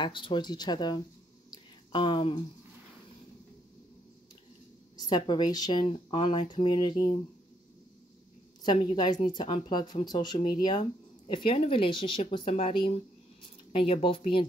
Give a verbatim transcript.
acts towards each other. Um, separation, online community. Some of you guys need to unplug from social media. If you're in a relationship with somebody and you're both being